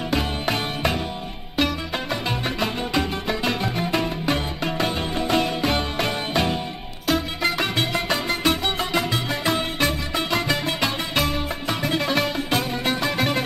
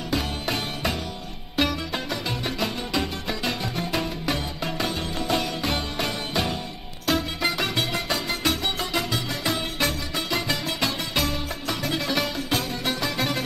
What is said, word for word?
(no speech)